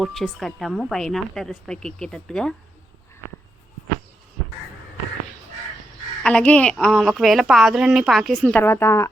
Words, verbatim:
పోర్చెస్ కట్టాము పైన టెర్రస్ పైకి ఎక్కేటట్టుగా. అలాగే ఒకవేళ పాదులన్నీ పాకేసిన తర్వాత